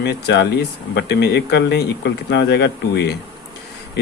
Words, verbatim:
में चालीस बटे में एक कर लें, इक्वल कितना हो जाएगा टू ए।